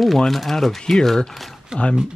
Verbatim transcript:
one out of here. I'm